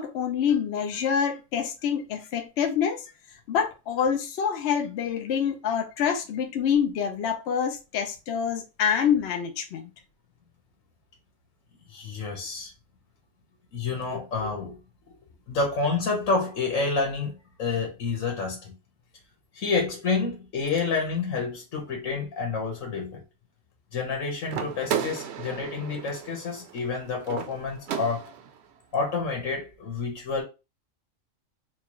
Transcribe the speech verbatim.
only measure testing effectiveness but also help building a trust between developers, testers, and management. Yes. You know, uh, the concept of A I learning uh, is a testing. He explained A I learning helps to pretend and also defect. Generation to test case, generating the test cases, even the performance are automated visual